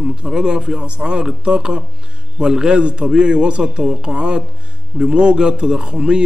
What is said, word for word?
المطاردة في أسعار الطاقة والغاز الطبيعي وسط توقعات بموجة تضخمية